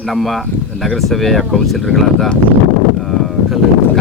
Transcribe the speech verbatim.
ನಮ್ಮ ನಗರಸಭೆಯ ಕೌನ್ಸಿಲರ್ಗಳಾದ